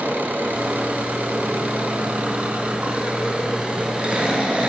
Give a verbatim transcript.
(no speech)